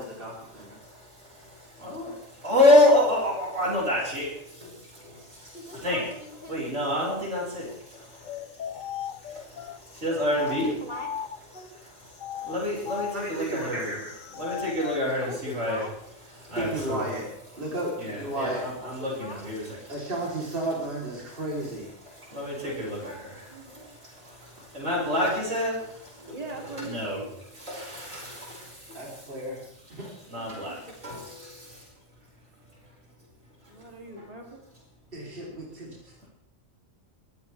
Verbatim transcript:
the doppelganger. Oh, oh, I know that shit. I think. Wait, no, I don't think that's it. She does R and B. Let me let me take a look at her. Let me take a look at her and see if I. I'm quiet. Look up. Yeah, yeah I'm, I'm looking at you. Ashanti Sarburn is crazy. Let me take a look at her. Am I black, you said? Yeah. No. That's clear. Not black. What are you, purple? It should be too.